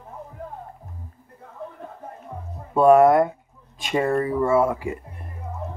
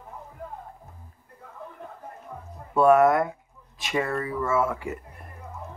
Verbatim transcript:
Black Cherry Rocket.